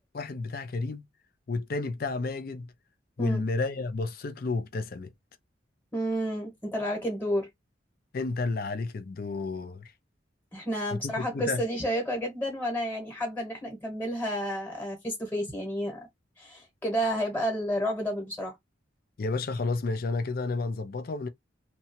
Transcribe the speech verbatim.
واحد بتاع كريم والتاني بتاع ماجد، مم. والمراية بصت له وابتسمت. مم. انت اللي عليك الدور. انت اللي عليك الدور. احنا وكنت بصراحة القصة دي بتاع- شيقة جدا، وانا يعني حابة ان احنا نكملها فيس تو فيس يعني. كده هيبقى الرعب دبل بصراحة. يا باشا خلاص ماشي، انا كده نبقى نظبطها